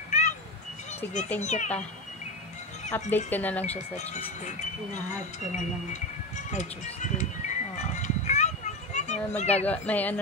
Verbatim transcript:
Sige, thank you ta. Update ka na lang siya sa Tuesday. Inahat ko na lang. Ay, Tuesday. Oo. Uh, magaga may ano